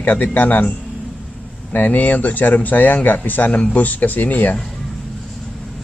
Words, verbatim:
negatif kanan. Nah ini untuk jarum saya nggak bisa nembus ke sini ya.